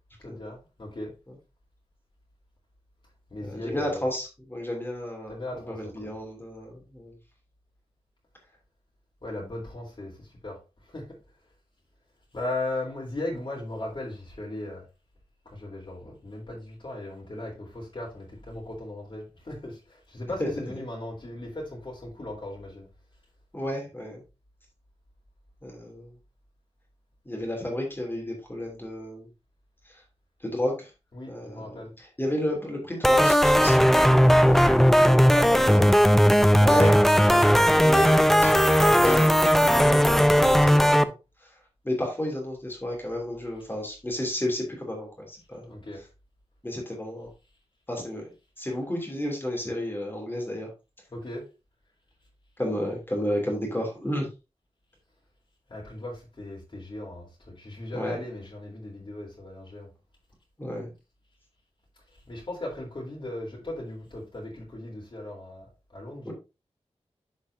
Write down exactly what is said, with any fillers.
Stimmt, ja. Okay. Mais euh, j'aime bien la trance, donc j'aime bien Above and Beyond. Euh... Ouais, la bonne trance, c'est super. Bah, moi, The Egg, moi, je me rappelle, j'y suis allé euh, quand j'avais genre même pas dix-huit ans et on était là avec nos fausses cartes, on était tellement contents de rentrer. Je sais pas ce que c'est devenu maintenant, les fêtes sont, sont cool encore, j'imagine. Ouais, ouais. Euh, Il y avait la fabrique qui avait eu des problèmes de, de drogue. Oui, euh, je me rappelle. Il y avait le, le prix de Mais parfois ils annoncent des soirées quand même, donc je, enfin, mais c'est plus comme avant, quoi. Pas... Okay. Mais c'était vraiment, enfin, c'est beaucoup utilisé aussi dans les séries euh, anglaises d'ailleurs. Ok. Comme euh, comme euh, comme décor. Mm. Ah, Prix de Vogue, c'était géant, hein, ce truc. Je suis jamais ouais. allé, mais j'en ai vu des vidéos et ça va l'air géant. Ouais. Mais je pense qu'après le Covid, je... toi, t'as as vécu le Covid aussi alors à, à Londres?